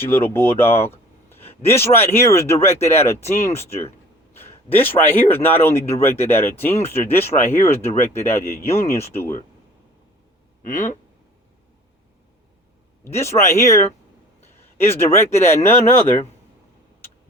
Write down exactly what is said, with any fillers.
little bulldog. This right here is directed at a teamster. This right here is not only directed at a teamster, this right here is directed at a union steward. Hmm? This right here is directed at none other